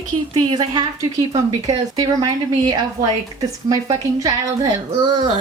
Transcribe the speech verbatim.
keep these. I have to keep them because they reminded me of like this my fucking childhood. Ugh.